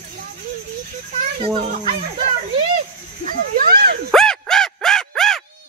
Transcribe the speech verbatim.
Wow. Ay, ang dami! Ano yan?